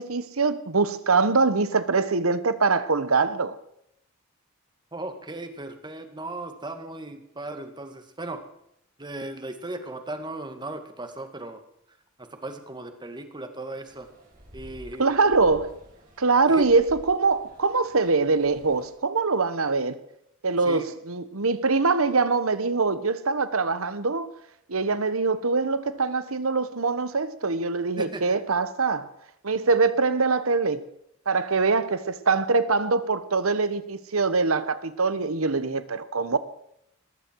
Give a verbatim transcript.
difícil buscando al vicepresidente para colgarlo. Ok, perfecto. No, está muy padre. Entonces, bueno, de, la historia como tal, no, no lo que pasó, pero hasta parece como de película todo eso. Y, claro, claro. Y, y eso, ¿cómo, ¿cómo se ve de lejos? ¿Cómo lo van a ver? Que los, sí. Mi prima me llamó, me dijo, yo estaba trabajando y ella me dijo, ¿tú ves lo que están haciendo los monos esto? Y yo le dije, ¿qué pasa? Me dice, ve, prende la tele para que vea que se están trepando por todo el edificio de la Capitolia. Y yo le dije, ¿pero cómo?